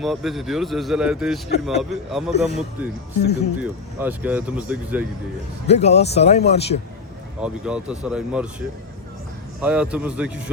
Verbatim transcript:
muhabbet ediyoruz. Özel hayata hiç girme abi. Ama ben mutluyum. Sıkıntı yok. Aşk hayatımız da güzel gidiyor yani. Ve Galatasaray Marşı. Abi Galatasaray Marşı hayatımızdaki şu